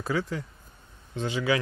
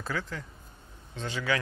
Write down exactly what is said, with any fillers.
закрыты. Зажигание